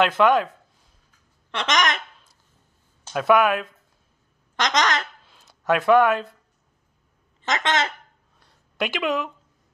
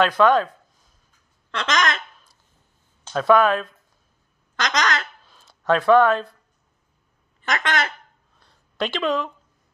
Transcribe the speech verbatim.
High five. High five. High five. High five. High five. High five. Peekaboo.